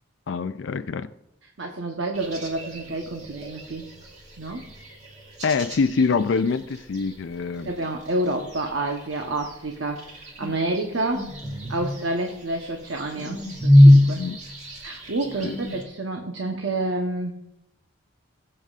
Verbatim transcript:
Ah, ok, ok. Ma se non sbaglio dovrebbero presentare i consulenti, no? Eh, sì, sì, no, probabilmente sì, che... Abbiamo Europa, Asia, Africa, America, Australia slash Oceania, sono cinque. Uh, però Sì. aspetta, ci sono- c'è anche... mm,